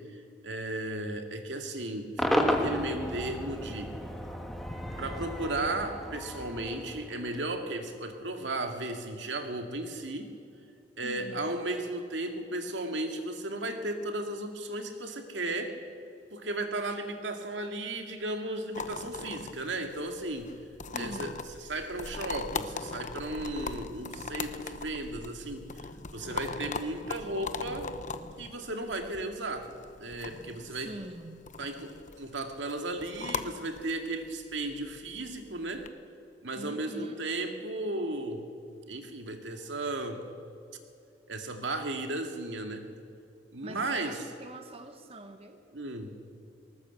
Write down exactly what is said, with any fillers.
é, é que assim, ficou naquele meio termo de para procurar pessoalmente é melhor, porque aí você pode provar, ver, sentir a roupa em si. É, ao mesmo tempo, pessoalmente, você não vai ter todas as opções que você quer, porque vai estar na limitação ali, digamos, limitação física, né? Então, assim, é, você, você sai para um shopping, você sai para um, um centro de vendas, assim, você vai ter muita roupa e você não vai querer usar, é, porque você vai estar em contato com elas ali, você vai ter aquele dispêndio físico, né? Mas ao mesmo tempo, enfim, vai ter essa essa barreirazinha, né? Mas, Mas... tem uma solução, viu? Hum.